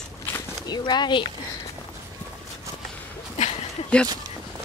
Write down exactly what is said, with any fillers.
You're right. Yep.